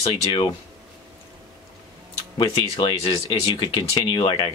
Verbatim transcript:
do with these glazes is you could continue, like I